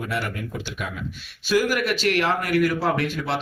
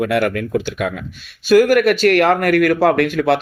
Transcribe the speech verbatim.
அப்படின்னு கொடுத்துருக்காங்க. சுதந்திர கட்சியை யார் நிறுவியிருப்பா அப்படின்னு சொல்லி பார்த்தோம்